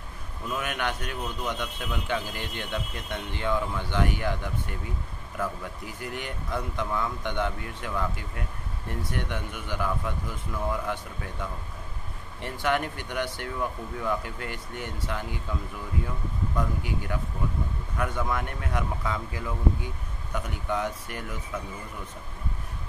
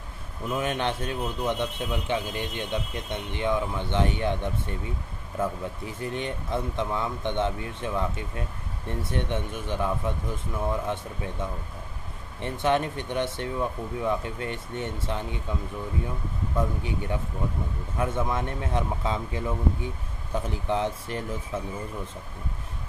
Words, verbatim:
उन्होंने न सिर्फ उर्दू अदब से बल्कि अंग्रेज़ी अदब के तंज़िया और मज़ाहिया अदब से भी रग़बत थी, इसीलिए उन तमाम तदाबीर से वाकिफ़ है जिनसे तंज़ो ज़राफ़त, हुस्न और असर पैदा होता है। इंसानी फ़ितरत से भी बख़ूबी वाकिफ़ है, इसलिए इंसान की कमज़ोरियों पर उनकी गिरफ़्त बहुत मौजूद है। हर ज़माने में हर मकाम के लोग उनकी तख्लीक़ात से लुत्फ़ अंदोज़ हो सकते हैं।